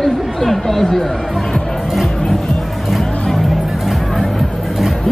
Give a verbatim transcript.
Fantasia.